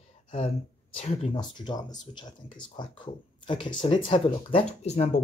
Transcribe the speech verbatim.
um, terribly Nostradamus, which I think is quite cool. Okay, so let's have a look. That is number